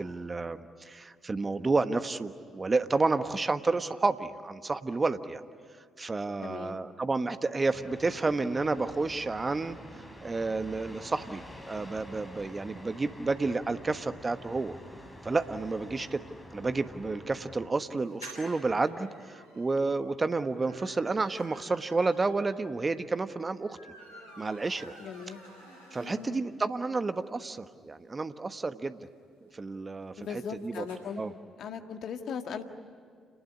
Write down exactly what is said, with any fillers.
ال في الموضوع نفسه ولا طبعًا أنا باخُش عن طريق صحابي، عن صاحب الولد يعني، جميل. فطبعًا محتا هي ف بتفهم إن أنا باخُش عن آآ ل لصاحبي آآ ب ب ب يعني باجيب باجي ل على الكَفّة بتاعته هو، فلأ أنا ما باجيش كده، أنا باجي ب بالكَفّة الأصل الأصول وبالعدل و وتمام، وبانفصل أنا عشان ما اخسرش ولا ده ولا دي، وهي دي كمان في مقام أختي مع العِشرة. جميل. فالحتّة دي طبعًا أنا اللي باتأثّر، يعني أنا متأثّر جدًا في ال في الحتّة دي بالضبط، أنا برضه، كنت آه. أنا كنت لسه هاسألك